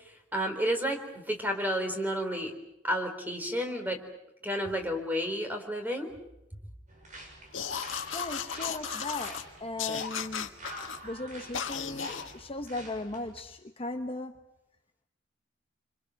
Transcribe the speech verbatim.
Um, it is like the capital is not only allocation, but kind of like a way of living. Yeah, I feel like that. And Brazilian's history shows that very much. It kinda